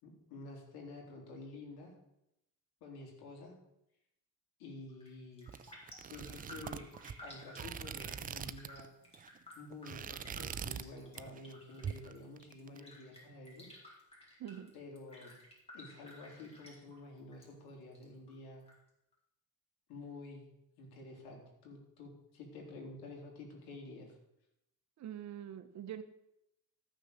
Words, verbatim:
una cena de pronto linda con mi esposa y siento que al Capricornio es un día muy, muy, muy bueno para mí, aunque necesitaría muchísima energía para eso, pero es algo así como que me imagino eso podría ser un día muy interesante. Tú, tú, si te preguntan eso a ti, ¿tú qué dirías? Mm, yo